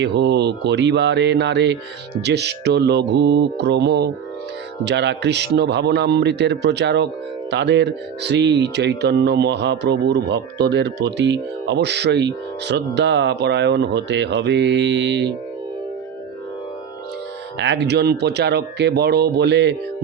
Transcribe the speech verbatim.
দেহ করিবারে নারে জ্যেষ্ঠ লঘু ক্রম। যারা কৃষ্ণ ভাবনামৃতের প্রচারক তাদের শ্রী চৈতন্য মহাপ্রভুর ভক্তদের প্রতি অবশ্যই শ্রদ্ধাপরায়ণ হতে হবে। একজন প্রচারককে বড় বলে